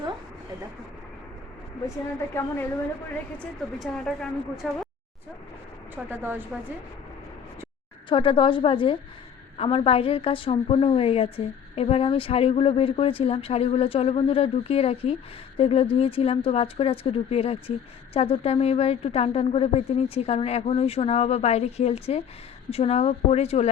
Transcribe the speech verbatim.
দেখো বিছানাটা কেমন এলোমেলো করে রেখেছে। তো বিছানাটাকে আমি গুছাবো। ছটা দশ বাজে ছটা দশ বাজে আমার বাইরের কাজ সম্পূর্ণ হয়ে গেছে। এবার আমি শাড়িগুলো বের করেছিলাম, শাড়িগুলো চলো বন্ধুরা ঢুকিয়ে রাখি। তো এগুলো ধুয়েছিলাম, তো ভাঁজ করে আজকে ঢুকিয়ে রাখছি। চাদরটা আমি এবার একটু টান টান করে পেতে নিচ্ছি, কারণ এখন ওই সোনা বাবা বাইরে খেলছে, সোনা বাবা পরে চলে